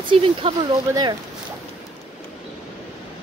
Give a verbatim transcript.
It's even covered over there.